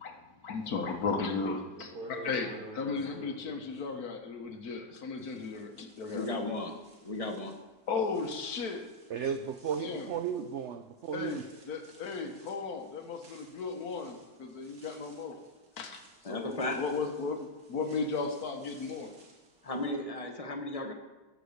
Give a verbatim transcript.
You talking broken good. Hey, how many how many championships y'all got with the Jets? How many championships y'all got? We got one. We got one. Oh shit! It was before he yeah. before he was born. Before hey, he was... that, hey, hold on. That must have been a good one because you got no more. So That's a fact. What, what, what, what made y'all stop getting more? How many? Uh, so how many y'all got?